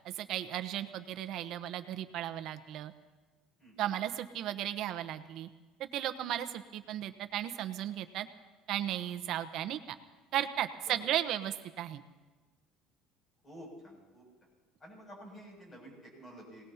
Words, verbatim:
असं काही अर्जंट वगैरे राहिलं, मला घरी पळावं लागलं, हं. का मला सुट्टी वगैरे घ्यावी लागली, तर ते लोकं मला सुट्टी पण देतात आणि समजून घेतात का नाही जाऊ द्या, नाही का. करतात, बरोबर. सगळे व्यवस्थित आहे. खूप छान, खूप छान. आणि मग आपण हे जे नवीन टेक्नॉलॉजी